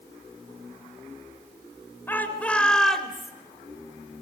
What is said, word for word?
(no speech)